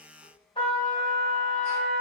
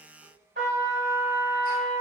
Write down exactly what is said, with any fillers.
(no speech)